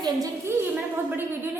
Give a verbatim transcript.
व्यंजन की ये मैंने बहुत बड़ी वीडियो